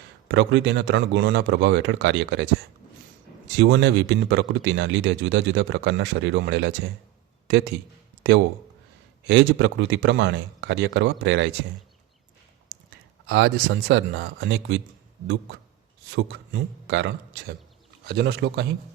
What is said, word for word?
પ્રકૃતિના ત્રણ ગુણોના પ્રભાવ હેઠળ કાર્ય કરે છે. જીવોને વિભિન્ન પ્રકૃતિના લીધે જુદા જુદા પ્રકારના શરીરો મળેલા છે. તેથી તેઓ એ જ પ્રકૃતિ પ્રમાણે કાર્ય કરવા પ્રેરાય છે. આ જ સંસારના અનેકવિધ દુઃખ સુખનું કારણ છે. આજનો શ્લોક અહીં